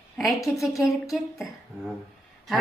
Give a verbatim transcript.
Ay kecha kelib ketdi.